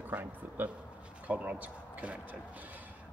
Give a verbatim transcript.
crank that the conrod's connected.